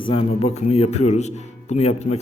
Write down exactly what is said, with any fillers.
Düzenleme bakımı yapıyoruz. Bunu yaptırmak